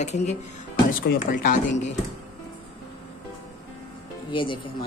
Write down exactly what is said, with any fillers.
रखेंगे और इसको ये पलटा देंगे। ये देखें हमारे